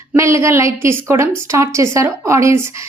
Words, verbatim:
మెల్లగా లైట్ తీసుకోవడం స్టార్ట్ చేశారు ఆడియన్స్.